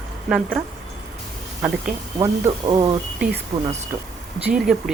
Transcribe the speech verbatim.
ನಂತರ ಅದಕ್ಕೆ ಒಂದು ಟೀ ಸ್ಪೂನಷ್ಟು ಜೀರಿಗೆ ಪುಡಿ